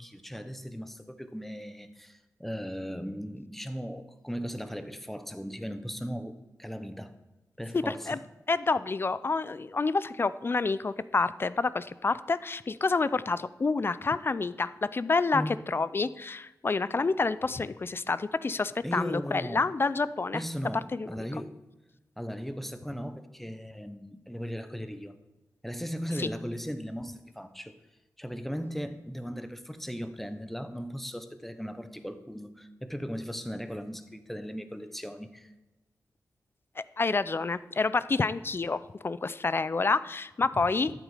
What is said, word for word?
Anch'io, cioè adesso è rimasta proprio come, ehm, diciamo, co- come cosa da fare per forza quando si va in un posto nuovo, calamita, per Sì, per- forza. è, è d'obbligo. O- Ogni volta che ho un amico che parte, va da qualche parte, mi dice, cosa vuoi portato? Una calamita, la più bella che Mm. trovi. Voglio una calamita del posto in cui sei stato. Infatti sto E io aspettando quella dal no, Giappone, questo da parte di no. un Allora amico. io, allora, io questa qua no perché mm, le voglio raccogliere io. È la stessa cosa della Sì, collezione delle mostre che faccio. Cioè praticamente devo andare per forza io a prenderla, non posso aspettare che me la porti qualcuno. È proprio come se fosse una regola non scritta nelle mie collezioni. eh, hai ragione. Ero partita anch'io con questa regola, ma poi